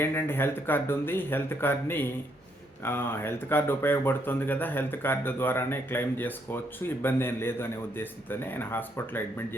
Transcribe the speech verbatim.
ఏంటంటే health card ఉంది. Health కార్డ్ని హెల్త్ కార్డు ఉపయోగపడుతుంది కదా, హెల్త్ కార్డు ద్వారానే క్లెయిమ్ చేసుకోవచ్చు, ఇబ్బంది ఏం లేదు అనే ఉద్దేశంతోనే ఆయన హాస్పిటల్లో అడ్మిట్